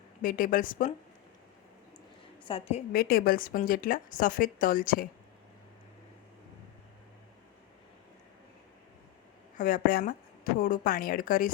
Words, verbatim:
બે table spoon સાથે બે ટેબલ સ્પૂન જેટલા સફેદ તલ છે. હવે આપણે આમાં થોડું પાણી એડ કરીશું.